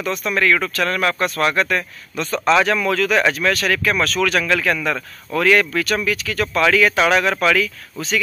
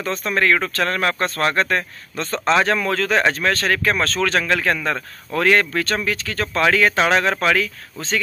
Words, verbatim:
दोस्तों मेरे YouTube channel में आपका स्वागत है। दोस्तों आज हम मौजूद है अजमेर शरीफ के मशहूर जंगल के अंदर, और ये बीचों बीच की जो पहाड़ी है ताड़ागढ़ पहाड़ी, उसी